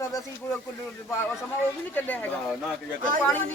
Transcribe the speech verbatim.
ਸੀ ਕੋਈ ਕੁੱਲ ਉਸ ਸਮਾਂ ਉਹ ਵੀ ਨਹੀਂ ਚੱਲਿਆ ਹੈਗਾ ਪਾਣੀ